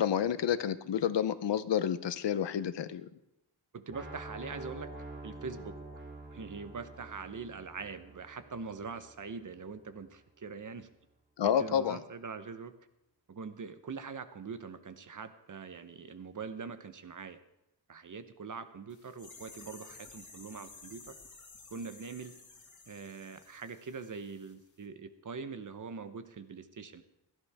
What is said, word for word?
معيّنة كده كان الكمبيوتر ده م مصدر التسلية الوحيدة تقريبًا. كنت بافتح عليه عايز أقول لك الفيسبوك وبافتح عليه الألعاب، حتى المزرعة السعيدة لو أنت كنت فاكرها يعني، آه فاكر المزرعة طبعًا. السعيدة على الفيسبوك؟ وكنت كل حاجة على الكمبيوتر، ما كانش حتى يعني الموبايل ده ما كانش معايا، فحياتي كلها على الكمبيوتر، وأخواتي برضه حياتهم كلّهم على الكمبيوتر. كنا بنعمل آآ حاجة كده زي ال التايم اللي هو موجود في البلاي ستيشن.